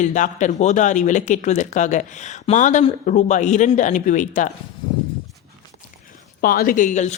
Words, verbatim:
Doctor Kothari விளக்கேற்றுவதற்காக மாதம் ரூபாய் இரண்டு அனுப்பி வைத்தார். பாதுகைகள்